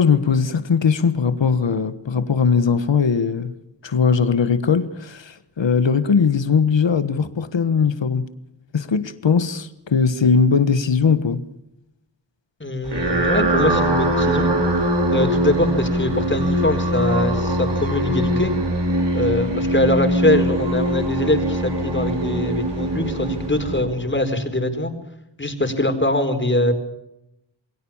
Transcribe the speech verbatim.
Je me posais certaines questions par rapport, euh, par rapport à mes enfants et euh, tu vois, genre leur école. Euh, leur école, ils les ont obligés à devoir porter un uniforme. Est-ce que tu penses que c'est une bonne décision ou pas? Hum, ouais, pour moi, c'est une bonne décision. Euh, tout d'abord parce que porter un uniforme, ça, ça promeut l'égalité. Euh, parce qu'à l'heure actuelle, on a, on a des élèves qui s'habillent dans- avec des vêtements de luxe, tandis que d'autres euh, ont du mal à s'acheter des vêtements, juste parce que leurs parents ont des, euh,